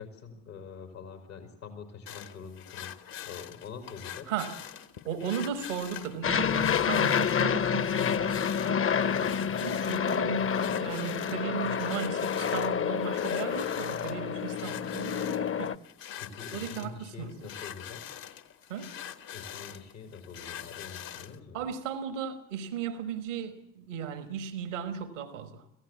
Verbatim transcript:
Eee, falan filan İstanbul'a taşımak zorundasınız. O o nasıl olacak? Ha, o onu da sordu kadın. Peki Dedi ki eşinin işi haklısınız. nasıl olacak? Hı? Eşinin işi nasıl olacak? Onu düşünüyor musun? Abi İstanbul'da eşimin yapabileceği yani iş ilanı çok daha fazla.